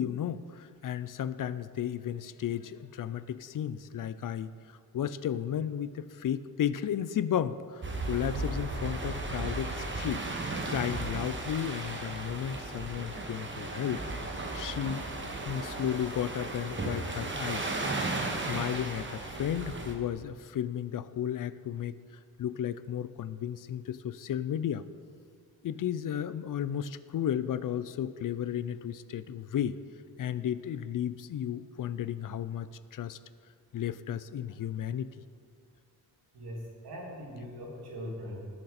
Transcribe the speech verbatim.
you know, and sometimes they even stage dramatic scenes. Like I watched a woman with a fake pregnancy bump collapses in front of crowded street, crying loudly, and the moment someone came to help, she mm, slowly got up and wiped her eyes, smiling at a friend who was uh, filming the whole act to make look like more convincing to social media. It is uh, almost cruel but also clever in a twisted way, and it leaves you wondering how much trust left us in humanity. Yes, and the youth of children.